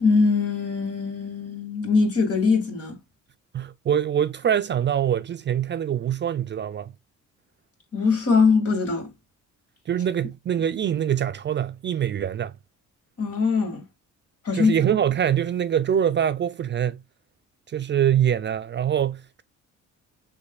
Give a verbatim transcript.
嗯，你举个例子呢？我我突然想到，我之前看那个无双，你知道吗？无双不知道。就是那个那个印那个假钞的，印美元的，哦，好就是也很像有。好看，就是那个周润发、郭富城就是演的，然后